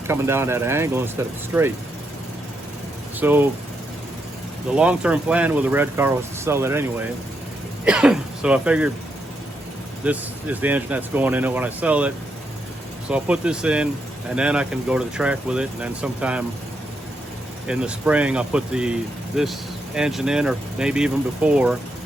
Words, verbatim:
coming down at an angle instead of straight. So the long-term plan with the red car was to sell it anyway. So I figured this is the engine that's going in it when I sell it. So I'll put this in, and then I can go to the track with it, and then sometime in the spring I'll put the this engine in, or maybe even before,